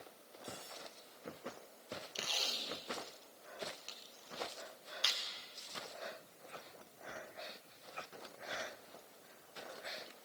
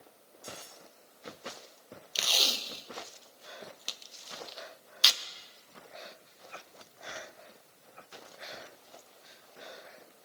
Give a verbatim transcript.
(no speech)